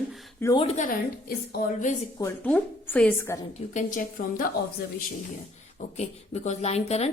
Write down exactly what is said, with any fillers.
load current is always equal to phase current. You can check from the observation here. Okay, because line current